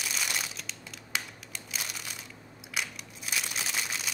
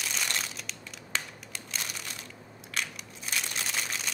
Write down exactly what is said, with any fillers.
(no speech)